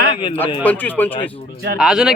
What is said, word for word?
पंचवीस पंचवीस अजून